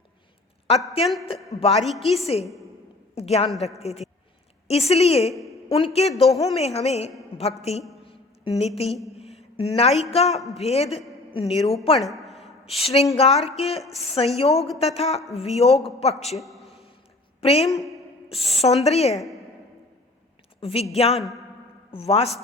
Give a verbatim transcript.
अत्यंत बारीकी से ज्ञान रखते थे। इसलिए उनके दोहों में हमें भक्ति, नीति, नायिका भेद निरूपण, श्रृंगार के संयोग तथा वियोग पक्ष, प्रेम, सौंदर्य, विज्ञान, वास्तु